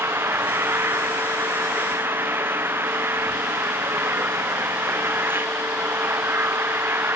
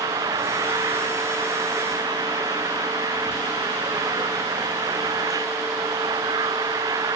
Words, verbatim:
(no speech)